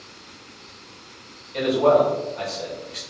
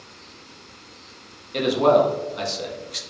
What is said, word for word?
"It is well," I said.